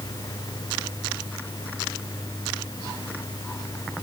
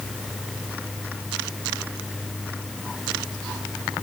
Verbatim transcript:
(no speech)